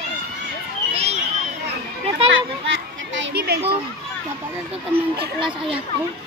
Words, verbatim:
Bapak, bapak, kata ibu, bapak itu teman sekelas ayahku.